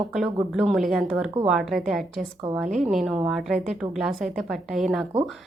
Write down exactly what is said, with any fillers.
ముక్కలు గుడ్లు ములిగేంత వరకు వాటర్ అయితే యాడ్ చేసుకోవాలి. నేను వాటర్ అయితే టూ గ్లాస్ అయితే పట్టాయి నాకు.